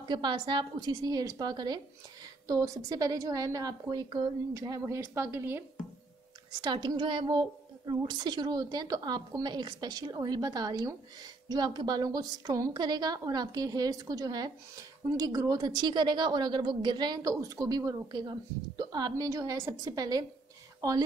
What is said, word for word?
आपके पास है आप उसी से हेयर स्पा करें। तो सबसे पहले जो है मैं आपको एक जो है वो हेयर स्पा के लिए स्टार्टिंग जो है वो रूट्स से शुरू होते हैं, तो आपको मैं एक स्पेशल ऑयल बता रही हूँ जो आपके बालों को स्ट्रॉन्ग करेगा और आपके हेयर्स को जो है उनकी ग्रोथ अच्छी करेगा, और अगर वो गिर रहे हैं तो उसको भी वो रोकेगा। तो आप में जो है सबसे पहले ऑलिव